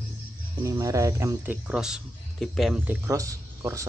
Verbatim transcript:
Ini merek M T Cross, tipe M T Cross Corsa